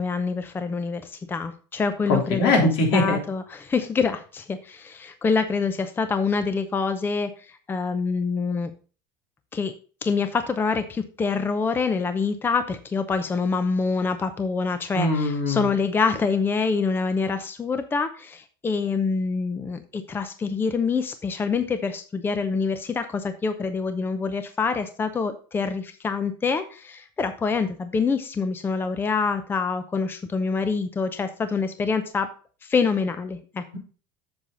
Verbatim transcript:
anni per fare l'università, cioè quello credo sia Complimenti. stato grazie. Quella credo sia stata una delle cose, uhm, che che mi ha fatto provare più terrore nella vita, perché io poi sono mammona, papona, cioè sono Mh. legata ai miei in una maniera assurda, ehm, e trasferirmi, specialmente per studiare all'università, cosa che io credevo di non voler fare, è stato terrificante, però poi è andata benissimo, mi sono laureata, ho conosciuto mio marito, cioè è stata un'esperienza fenomenale, ecco.